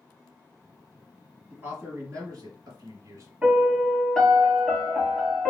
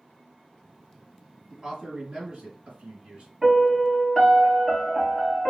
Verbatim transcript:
The author remembers it a few years